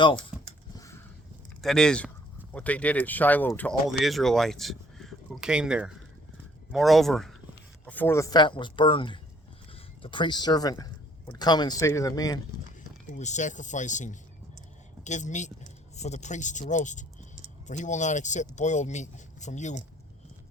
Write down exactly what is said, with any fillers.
That is what they did at Shiloh to all the Israelites who came there. Moreover, before the fat was burned, the priest's servant would come and say to the man who was sacrificing, "Give meat for the priest to roast, for he will not accept boiled meat from you,